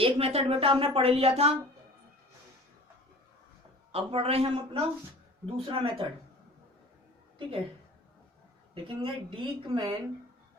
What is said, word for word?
एक मेथड बेटा हमने पढ़ लिया था, अब पढ़ रहे हैं हम अपना दूसरा मेथड। ठीक है, देखेंगे डीकमैन